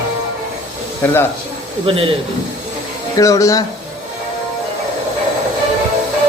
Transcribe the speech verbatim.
சரிதா? இப்போ கீழே விடுங்க.